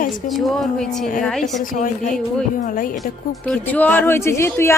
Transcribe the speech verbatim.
জ্বর হয়েছে আইসক্রিম খাই ওই মালাই এটা খুব তোর জ্বর হয়েছে যে তুই